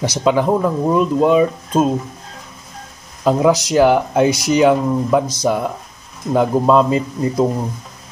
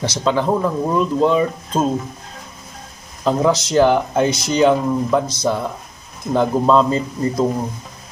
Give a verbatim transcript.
na sa panahon ng World War Two, ang Russia ay siyang bansa na gumamit nitong